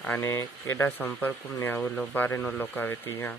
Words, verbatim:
અને કેડા સંપર્ક ને આવું લો બારે નો લોકો આવે ત્યાં